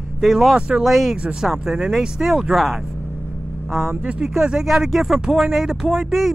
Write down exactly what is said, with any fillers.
they lost their legs or something, and they still drive. Um, just because they got to get from point A to point B.